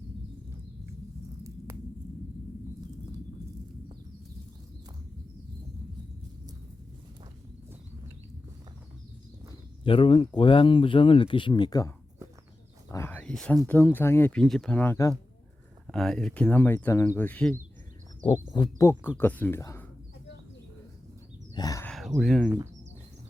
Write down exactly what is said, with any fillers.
여러분 고향무정을 느끼십니까? 아, 이 산정상에 빈집 하나가 아, 이렇게 남아 있다는 것이 꼭 국보 끝 같습니다. 야, 우리는